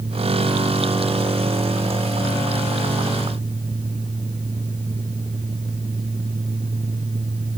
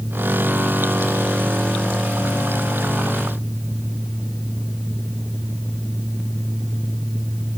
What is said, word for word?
(no speech)